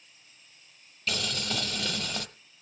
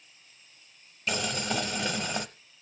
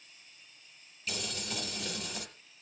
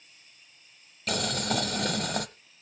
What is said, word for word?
(no speech)